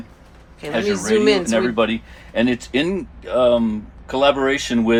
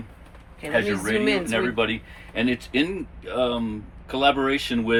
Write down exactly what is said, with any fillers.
Okay, let me zoom in. And everybody, and it's in um, collaboration with